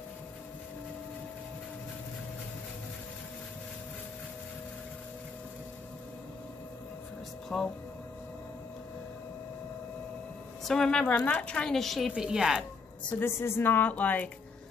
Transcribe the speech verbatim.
First pull. So remember, I'm not trying to shape it yet. So this is not like